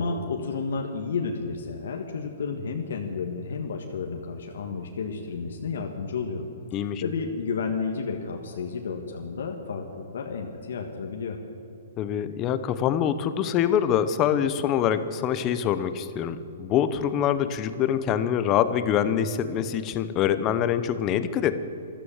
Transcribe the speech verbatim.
Ama oturumlar iyi yönetilirse hem çocukların hem kendilerine hem başkalarına karşı anlayış geliştirilmesine yardımcı oluyor. İyiymiş. Tabii güvenleyici ve kapsayıcı bir ortamda farklılıklar empati artırabiliyor. Tabii. Ya, kafamda oturdu sayılır da sadece son olarak sana şeyi sormak istiyorum. Bu oturumlarda çocukların kendini rahat ve güvende hissetmesi için öğretmenler en çok neye dikkat et